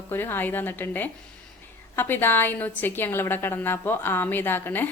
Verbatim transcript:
ഒക്കെ ഒരു ഹായ് തന്നിട്ടുണ്ട്. അപ്പോൾ ഇതാ ഇന്ന് ഉച്ചയ്ക്ക് ഞങ്ങളിവിടെ കിടന്നപ്പോൾ ആമി ഇതാക്കണേ